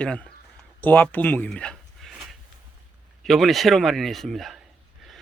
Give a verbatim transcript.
이런 고압 분무기입니다. 요번에 새로 마련했습니다.